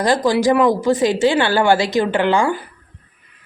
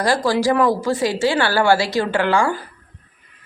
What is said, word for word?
கொஞ்சமாக உப்பு சேர்த்து நல்லா வதக்கி விட்டுறலாம்.